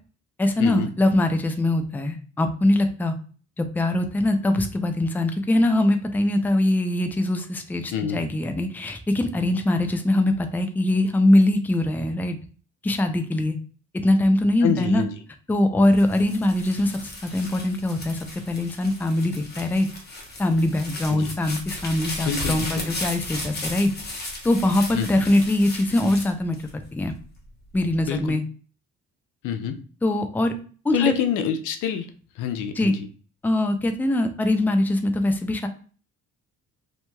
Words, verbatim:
ऐसा हुँ, ना हुँ। Love marriages में होता है। आपको नहीं लगता जब प्यार होता है ना तब उसके बाद इंसान क्योंकि है ना हमें पता ही नहीं होता ये ये चीज़ उस स्टेज हुँ, तक हुँ। जाएगी या नहीं। लेकिन अरेंज मैरेजेज़ में हमें पता है कि ये हम मिल ही क्यों रहे हैं, राइट? कि शादी के लिए। इतना टाइम तो नहीं हाँ होता है जी, हाँ ना। जी। तो और अरेंज मैरेजेज़ में सबसे ज़्यादा इम्पोर्टेंट क्या होता है? सबसे पहले इंसान फैमिली देखता है, राइट? फैमिली हाँ बैकग्राउंड, जी, फैम किस फैमिली से आप बिल्कुल। बिलॉन्ग करते हो, क्या स्टेटस है, राइट? तो वहाँ पर हुँ, हुँ। डेफ़िनिटली ये चीज़ें और ज़्यादा मैटर करती हैं, मेरी नज़र बिल्कुल। में। हुँ, हुँ। तो और तो उधर लेकिन स्टिल हाँ जी, जी। हाँ जी। अ, कहते हैं ना अरेंज मैरेजेज़ में तो वैसे भी शा